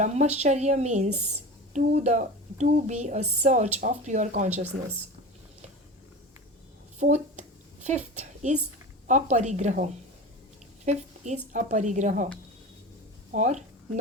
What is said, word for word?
Brahmacharya means to the to be a search of pure consciousness. Fourth, fifth is aparigraha. Fifth is aparigraha or